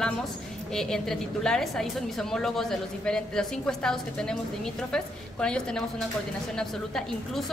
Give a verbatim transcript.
Hablamos eh, entre titulares, ahí son mis homólogos de los diferentes, de los cinco estados que tenemos limítrofes, con ellos tenemos una coordinación absoluta, incluso